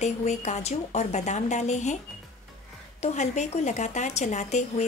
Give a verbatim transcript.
कटे हुए काजू और बादाम डाले हैं। तो हलवे को लगातार चलाते हुए